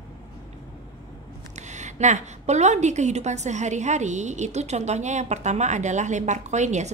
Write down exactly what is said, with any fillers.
Nah, peluang di kehidupan sehari-hari itu contohnya yang pertama adalah lempar koin ya.